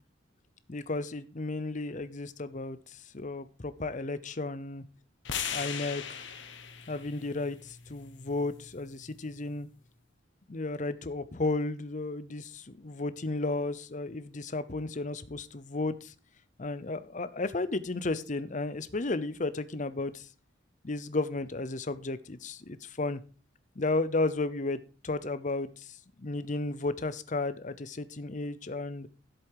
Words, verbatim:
because it mainly exists about uh, proper election, I N E C, having the right to vote as a citizen, the right to uphold uh, these voting laws. Uh, if this happens, you're not supposed to vote. And uh, I I find it interesting, uh, especially if you're talking about this government as a subject. It's it's fun. That, that was where we were taught about needing voters card at a certain age, and